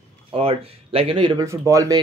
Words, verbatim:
और like you know European football में